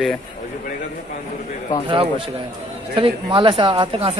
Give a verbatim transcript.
पड़ेगा पाँच सौ रुपये का। सर एक माल ऐसा आता कहाँ से?